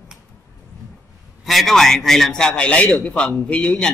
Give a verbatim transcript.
Theo các bạn, thầy làm sao thầy lấy được cái phần phía dưới nhanh